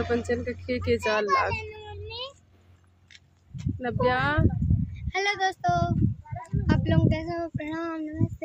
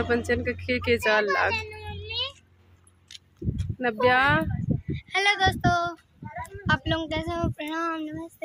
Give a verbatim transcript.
पंचन का खे के चार लाख नब्या। हेलो दोस्तों, आप लोग कैसे हो? प्रणाम, नमस्ते।